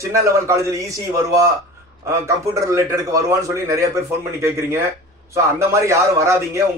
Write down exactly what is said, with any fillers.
சின்ன லெவல் காலேஜில் ஈசி வருவா, கம்ப்யூட்டர் ரிலேட்டடுக்கு வருவான்னு சொல்லி நிறைய பேர் ஃபோன் பண்ணி கேட்குறீங்க. ஸோ அந்த மாதிரி யாரும் வராதிங்க.